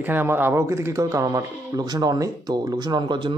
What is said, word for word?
এখানে আমার আবার ওকেতে ক্লিক করব কারণ আমার লোকেশনটা অন নেই। তো লোকেশন অন করার জন্য